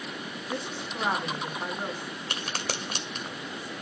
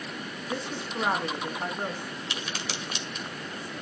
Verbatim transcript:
This is corroborated by Rosen.